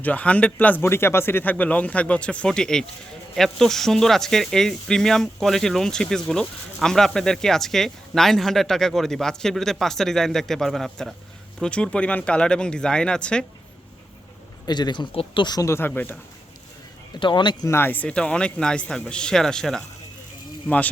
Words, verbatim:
Hundred plus body capacity থাকবে, long থাকবে হচ্ছে ফোর্টি এইট। এত সুন্দর আজকের এই প্রিমিয়াম কোয়ালিটি লোন থ্রি পিসগুলো আমরা আপনাদেরকে আজকে নাইন হান্ড্রেড টাকা করে দিব। আজকের ভিডিওতে পাঁচটা ডিজাইন দেখতে পারবেন আপনারা, প্রচুর পরিমাণ কালার এবং ডিজাইন আছে। এই যে দেখুন কত সুন্দর থাকবে, এটা এটা অনেক নাইস, এটা অনেক নাইস থাকবে, সেরা সেরা মাশা